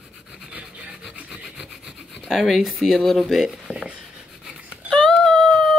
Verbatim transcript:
I already see a little bit.